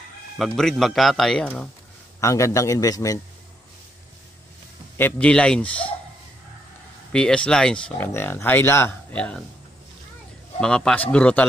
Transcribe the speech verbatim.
Mag-breed, magkatay, ano? Ang gandang investment. F G lines. P S lines. Maganda yan. Hyla. Ayan. Mga fast grow talaga.